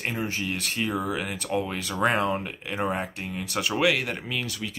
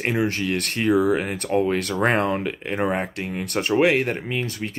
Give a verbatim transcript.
energy is here and it's always around, interacting in such a way that it means we